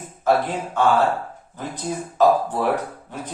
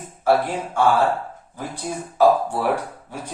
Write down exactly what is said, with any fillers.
again R, which is upwards, which